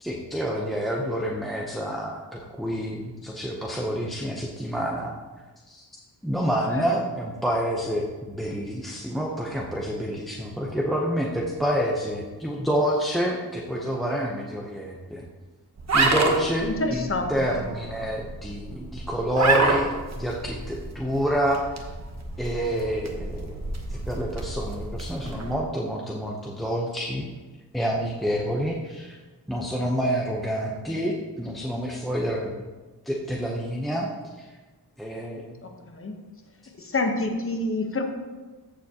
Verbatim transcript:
Sì, poi ero lì a due ore e mezza, per cui facevo, passavo lì il fine settimana. Domagna è un paese bellissimo, perché è un paese bellissimo? Perché probabilmente è il paese più dolce che puoi trovare nel Medio Oriente. Più dolce in Interessante. termini di, di colori, di architettura e, e per le persone. Le persone sono molto molto molto dolci e amichevoli, non sono mai arroganti, non sono mai fuori dal- de- della linea. E Ok. Senti, ti fermo